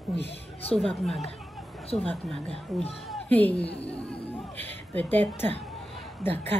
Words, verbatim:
Oui, Sauvak Maga. Sauvak Maga, oui. Peut-être dans